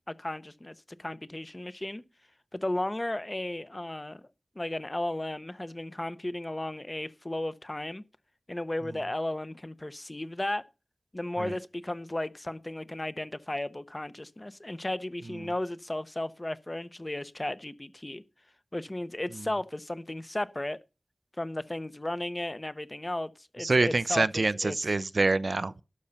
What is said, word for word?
a consciousness. It's a computation machine. But the longer a uh, like an L L M has been computing along a flow of time in a way where mm. the L L M can perceive that, the more right. this becomes like something like an identifiable consciousness. And ChatGPT mm. knows itself self-referentially as ChatGPT, which means itself mm. is something separate from the things running it and everything else. It's, so you think sentience is, is there now?